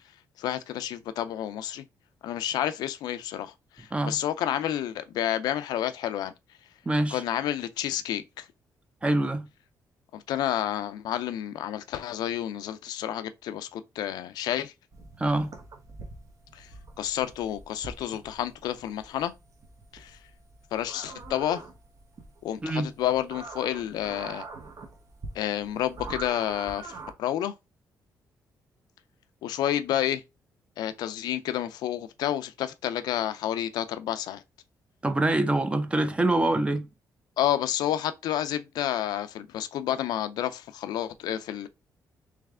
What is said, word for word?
في واحد كده شيف باتابعه مصري، أنا مش عارف اسمه إيه بصراحة، اه. بس هو كان عامل بي بيعمل حلويات حلوة يعني، كان ماشي. عامل تشيز كيك. حلو ده. قمت أنا معلم عملتها زيه، ونزلت الصراحة جبت بسكوت آه، شاي، اه. كسرته كسرته وطحنته كده في المطحنة، فرشت الطبقة، وقمت حاطط امم. بقى برضو من فوق ال- آه، آه، مربى كده فراولة، وشوية بقى إيه آه، تزيين كده من فوق وبتاع، وسبتها في التلاجة حوالي تلات أربع ساعات. طب رايق ده والله، طلعت حلوة بقى ولا ايه؟ اه بس هو حط بقى زبدة في البسكوت بعد ما ضرب في الخلاط آه، في